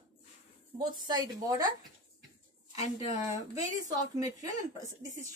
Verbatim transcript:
both side border, and uh, very soft material. And this is